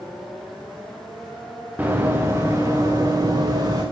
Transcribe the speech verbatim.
(no speech)